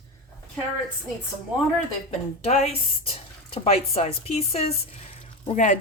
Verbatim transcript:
Carrots need some water. They've been diced to bite-sized pieces. We're going to